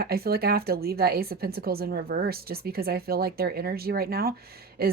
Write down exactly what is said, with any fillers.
I feel like I have to leave that Ace of Pentacles in reverse just because I feel like their energy right now is